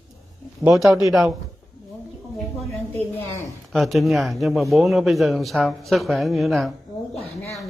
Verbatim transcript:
Bố cháu đi đâu? Bố, bố con đang trên nhà. À trên nhà, nhưng mà bố nó bây giờ làm sao? Sức khỏe như thế nào? Bố chả nào.